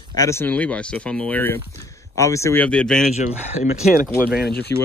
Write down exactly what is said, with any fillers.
Addison and Levi, so if I'm in the area. Obviously, we have the advantage of a mechanical advantage, if you will.